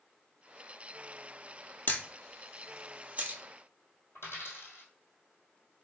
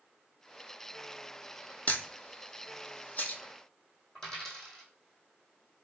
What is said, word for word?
(no speech)